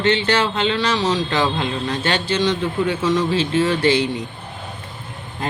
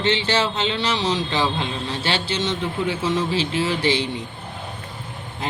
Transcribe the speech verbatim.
শরীরটাও ভালো না, মনটাও ভালো না, যার জন্য দুপুরে কোনো ভিডিও দেইনি।